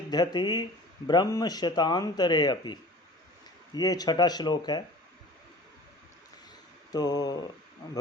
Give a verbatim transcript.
सिद्ध्यति ब्रह्म शतांतरे अपि। ये छठा श्लोक है। तो